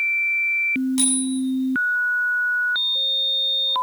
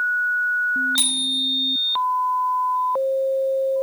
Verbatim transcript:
(no speech)